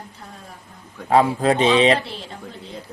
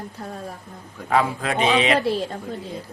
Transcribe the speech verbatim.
ทรลักษณ์อำเภอเดชอำเภอเดช